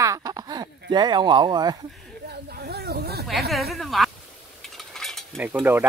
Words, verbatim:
Chế ông ổn rồi. Mẹ cái này con đồ đá.